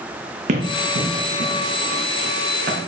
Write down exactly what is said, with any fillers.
(no speech)